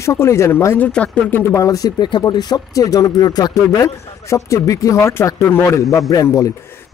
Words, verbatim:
সকলেই জানেন মাহিন্দ্রা ট্রাক্টর কিন্তু বাংলাদেশের প্রেক্ষাপটে সবচেয়ে জনপ্রিয় ট্রাক্টর ব্র্যান্ড, সবচেয়ে বিক্রি হওয়া ট্রাক্টর মডেল বা ব্র্যান্ড বলেন।